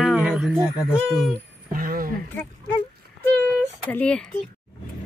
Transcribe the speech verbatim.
है दुनिया का दस्तूर। चलिए।